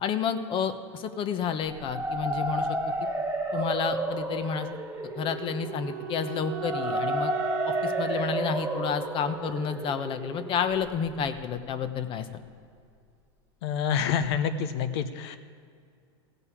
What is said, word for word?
आणि मग अ, असं कधी झालंय का, की म्हणजे म्हणू शकतो, की तुम्हाला कधीतरी म्हणू शकतो घरातल्यांनी सांगितलं, की आज लवकर ये आणि मग ऑफिसमधले म्हणाले, "नाही, थोडं आज काम करूनच जावं लागेल." मग त्यावेळेला तुम्ही काय केलं? त्याबद्दल काय सांगाल? अ, नक्कीच, नक्कीच.